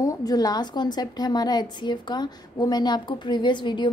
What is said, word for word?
जो last concept है हमारा एच सी एफ का, वो मैंने आपको प्रीवियस वीडियो